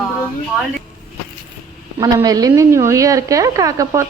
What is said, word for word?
మనం వెళ్ళింది న్యూ ఇయర్కే, కాకపోతే